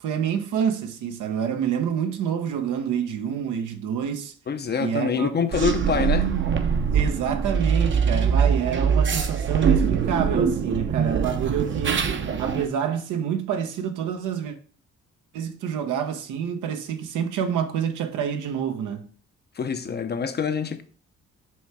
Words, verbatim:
foi a minha infância, assim, sabe? Eu, era, eu me lembro muito novo jogando Age um, Age dois. Pois é, eu também, era... no computador do pai, né? Exatamente, cara. Vai, era uma sensação inexplicável, assim, né, cara? Um bagulho que, apesar de ser muito parecido todas as vezes que tu jogava, assim, parecia que sempre tinha alguma coisa que te atraía de novo, né? Pois é, ainda mais quando a gente